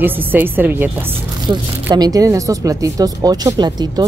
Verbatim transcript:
dieciséis servilletas. También tienen estos platitos, ocho platitos